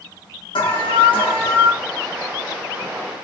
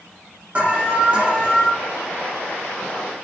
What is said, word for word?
(no speech)